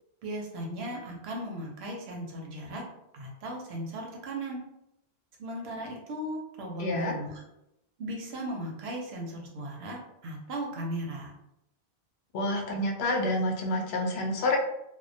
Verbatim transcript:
biasanya akan memakai sensor jarak atau sensor tekanan. Sementara itu, robot Iya. berubah bisa memakai sensor suara atau kamera. Wah, ternyata ada macam-macam sensor